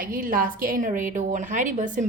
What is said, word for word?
agi last ki aina redo on hairi ba